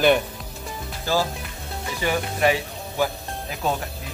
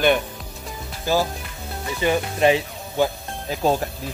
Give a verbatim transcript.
So, saya try buat ekor kat ni.